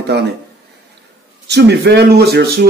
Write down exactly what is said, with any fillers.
ta ne chu mi velu zer su